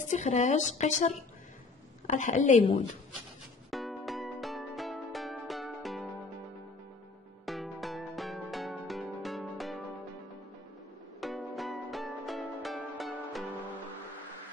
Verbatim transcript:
استخراج قشر الليمون.